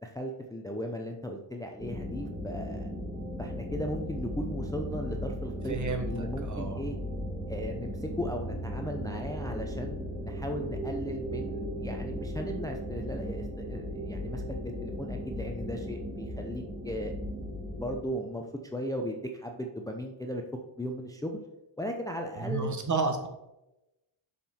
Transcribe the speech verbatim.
دخلت في الدوّامة اللي أنت قُلت لي عليها دي، ف فإحنا كده ممكن نكون وصلنا لطرف الخيط اللي فهمتك ممكن آه. إيه، آآ نمسكه أو نتعامل معاه علشان نحاول نقلل من يعني مش هنمنع استهلا است يعني مسكك للتليفون أكيد، لإن ده شيء بيخلّيك برضه مبسوط شوية وبيدّيك حبّة دوبامين كده بتفُك بيهم من الشغل، ولكن على الأقل